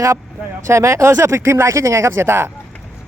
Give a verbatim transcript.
ครับใช่ไหมเออเสื้อพิมพ์ลายคิดยังไงครับเสียต้า